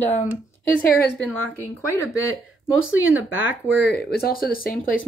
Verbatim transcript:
Um, his hair has been lacking quite a bit, mostly in the back where it was also the same place